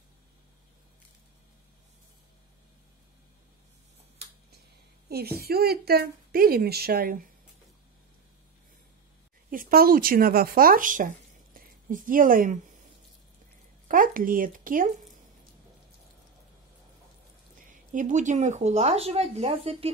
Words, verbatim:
И все это перемешаю. Из полученного фарша сделаем котлетки и будем их улаживать для запекания.